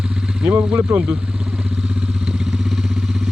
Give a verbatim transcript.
Nie ma w ogóle prądu.